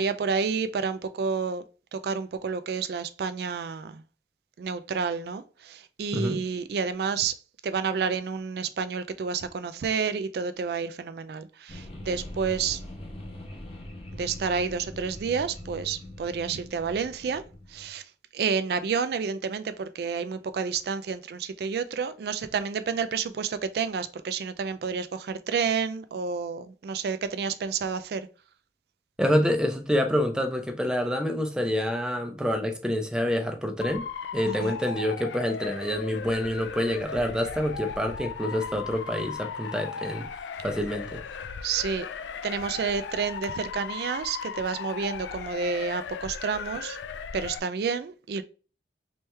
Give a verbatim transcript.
por ahí para un poco tocar un poco lo que es la España neutral, ¿no? Ujú. Y, y además te van a hablar en un español que tú vas a conocer y todo te va a ir fenomenal. Después de estar ahí dos o tres días, pues podrías irte a Valencia. En avión, evidentemente, porque hay muy poca distancia entre un sitio y otro. No sé, también depende del presupuesto que tengas, porque si no también podrías coger tren o no sé qué tenías pensado hacer. Eso te, eso te iba a preguntar, porque pues la verdad me gustaría probar la experiencia de viajar por tren. Eh, tengo Ujú. entendido que pues el tren allá es muy bueno y uno puede llegar, la verdad, hasta cualquier parte, incluso hasta otro país a punta de tren fácilmente. Sí, tenemos el tren de cercanías que te vas moviendo como de a pocos tramos, pero está bien. Y